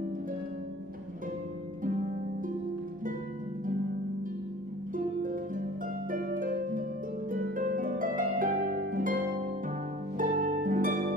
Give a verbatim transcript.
(no speech)